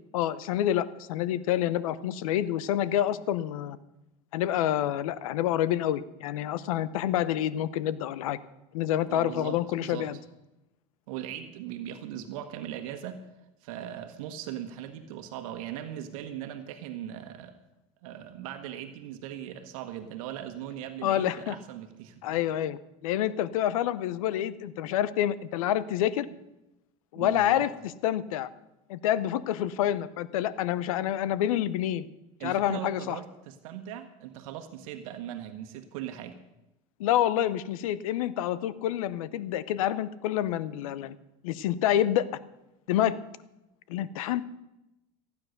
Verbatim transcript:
اه السنه دي لا، السنه دي بتهيألي هنبقى في نص العيد، والسنه الجايه اصلا آه، هنبقى لا هنبقى قريبين قوي يعني، اصلا هنمتحن بعد العيد ممكن نبدا ولا حاجه، لان زي ما انت اه عارف رمضان بالظبط كل شويه بيقدم. بالظبط. هو العيد بي- بياخد اسبوع كامل اجازه، ففي نص الامتحانات دي بتبقى صعبه قوي. يعني انا بالنسبه لي ان انا امتحن آه، آه، بعد العيد دي بالنسبه لي صعبه جدا، اللي هو لا اذنوني قبل اه لا العيد احسن بكتير. ايوه ايوه، لان انت بتبقى فعلا في اسبوع العيد انت مش عارف تعمل، انت لا عارف تذاكر ولا عارف بالظبط. تستمتع، انت قاعد بفكر في الفاينل، فانت لا انا مش انا انا بين البنين، مش عارف الفكره اعمل لو حاجه صح. قررت تستمتع انت خلاص نسيت بقى المنهج، نسيت كل حاجه. لا والله مش نسيت، لان انت على طول كل لما تبدا كده عارف انت، كل لما ال- ال- الاستمتاع يبدا دماغك الامتحان